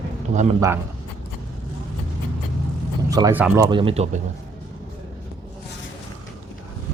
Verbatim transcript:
ต้องให้มันบางสไลด์สามรอบก็ยังไม่จบเลย